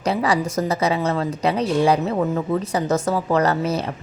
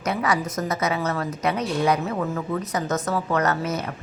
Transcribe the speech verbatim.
அந்த சொந்தக்காரங்களும் வந்துட்டாங்க. எல்லாருமே ஒன்று கூடி சந்தோஷமாக போகலாமே அப்படி